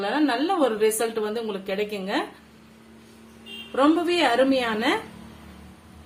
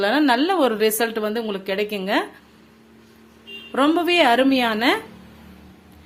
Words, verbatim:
நல்ல ஒரு ரிசல்ட் வந்து உங்களுக்கு கிடைக்குங்க. ரொம்பவே அருமையான